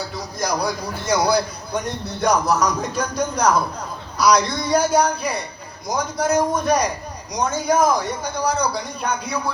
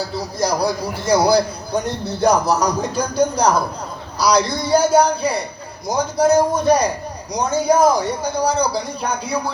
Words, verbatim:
ટોપિયા હોય બુટિયા હોય પણ એ બીજા વાહમે કેમ કેમ જાઓ આયુ યાદ આવશે મોજ કરે એવું છે મોણી જાઓ એક જ વારો ઘણી સાખીઓ